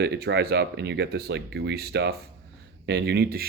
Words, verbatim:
It dries up and you get this like gooey stuff, and you need to